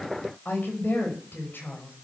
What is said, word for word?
I can bear it, dear Charles.